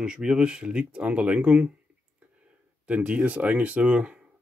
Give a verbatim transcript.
Schwierig, liegt an der Lenkung, denn die ist eigentlich so